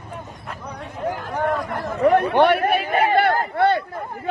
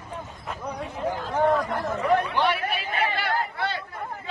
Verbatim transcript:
Oh,